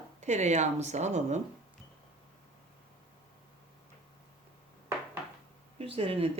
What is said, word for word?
tereyağımızı alalım. Üzerine